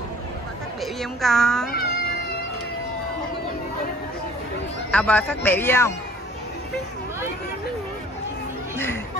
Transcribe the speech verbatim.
Phát biểu gì không con? À bà phát biểu gì không?